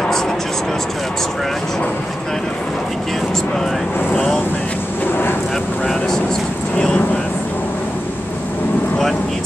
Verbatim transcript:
It just goes to abstraction. It kind of begins by evolving apparatuses to deal with what needs